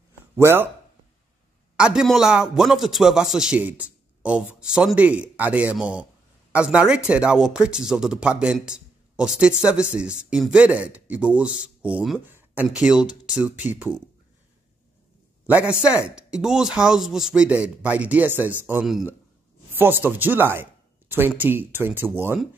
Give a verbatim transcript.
Well, Ademola, one of the twelve associates of Sunday Adeyemo, has narrated how operatives of the Department of State Services invaded Igboho's home and killed two people. Like I said, Igboho's house was raided by the D S S on first of July twenty twenty-one,